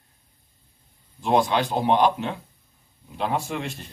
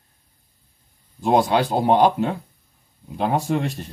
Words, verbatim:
Sowas reißt auch mal ab, ne? Und dann hast du richtig